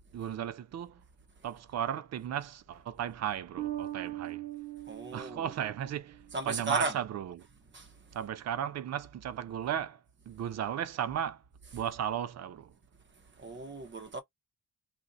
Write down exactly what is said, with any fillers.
Gonzalez itu top scorer timnas all time high bro, all time high. Oh. All time high sih? Sampai sekarang? Masa bro. Sampai sekarang timnas pencetak golnya Gonzalez sama Boa Salosa bro. Oh, baru tahu.